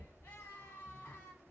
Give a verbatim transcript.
(no speech)